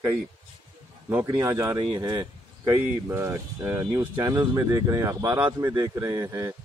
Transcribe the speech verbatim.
कई नौकरियां जा रही हैं, कई न्यूज़ चैनल्स में देख रहे हैं, अखबारात में देख रहे हैं